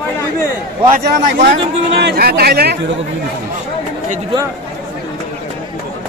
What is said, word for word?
এই দুটো